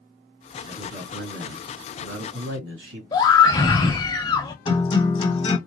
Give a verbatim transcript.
I don't find that. Without politeness, she...